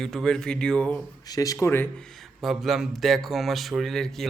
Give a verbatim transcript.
ইউটিউবের ভিডিও শেষ করে ভাবলাম দেখো আমার শরীরের কি